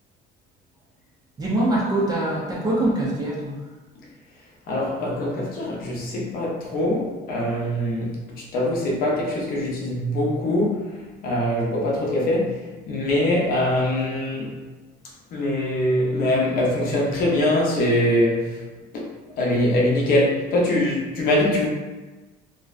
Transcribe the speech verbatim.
Dis-moi Marco, t'as, t'as quoi comme cafetière toi? Alors, euh, comme cafetière, je sais pas trop. Euh, je t'avoue, c'est pas quelque chose que j'utilise beaucoup. Euh, je bois pas trop de café. Mais, euh, mais, mais elle, elle fonctionne très bien. C'est, elle est, elle est nickel. Toi, tu, tu m'as dit que tu,